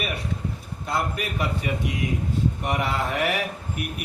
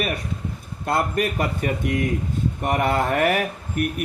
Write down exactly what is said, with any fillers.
काव्य कथ्यति कह रहा है कि